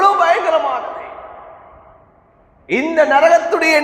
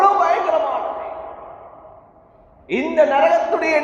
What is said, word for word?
பயங்கரமானது. இந்த நரகத்துடைய